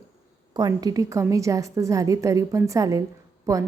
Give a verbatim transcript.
quantity कमी जास्त झाली तरी पण चालेल, पण